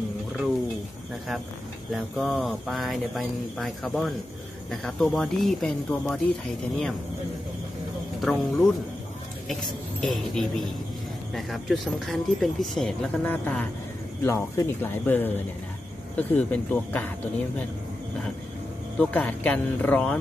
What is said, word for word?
รูนะครับแล้วก็ปลายเนี่ยเป็นปลายคาร์บอนนะครับตัวบอดี้เป็นตัวบอดี้ไทเทเนียมตรงรุ่น เอ็กซ์ เอ ดี บี นะครับจุดสำคัญที่เป็นพิเศษแล้วก็หน้าตาหล่อขึ้นอีกหลายเบอร์เนี่ยนะก็คือเป็นตัวกาดตัวนี้เพื่อนนะครับตัวกาดกันร้อน